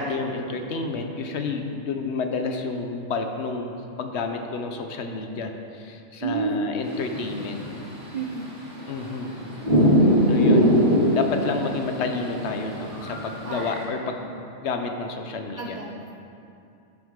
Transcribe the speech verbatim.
yung entertainment, usually dun madalas yung bulk nung paggamit ko ng social media sa Hmm. entertainment. Mm. Mhm. So yun, dapat lang maging matalino tayo 'no, sa paggawa or paggamit ng social media. Totoo.